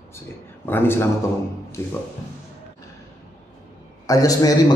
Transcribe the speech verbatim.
Sige, maraming salamat po. Sige po. Alias Mary,